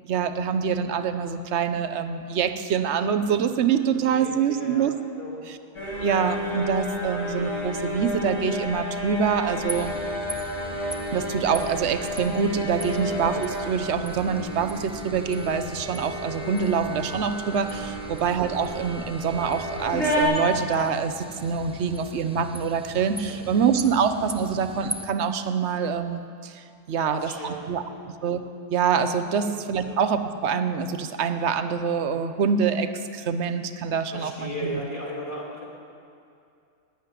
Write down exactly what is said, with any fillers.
Ja, da haben die ja dann alle immer so kleine, ähm, Jäckchen an und so. Das finde ich total süß und lustig. Ja, und da ist, ähm, so 'ne große Wiese, da gehe ich immer drüber. Also das tut auch, also, extrem gut. Da gehe ich nicht barfuß würde ich auch im Sommer nicht barfuß jetzt drüber gehen, weil es ist schon auch, also, Hunde laufen da schon auch drüber, wobei halt auch im im Sommer auch als, äh, Leute da, äh, sitzen, ne, und liegen auf ihren Matten oder grillen. Man muss schon aufpassen, also, da kon kann auch schon mal, ähm, ja, das ja, also, das ist vielleicht auch, aber vor allem, also, das ein oder andere, äh, Hundeexkrement kann da schon auch mal drin sein.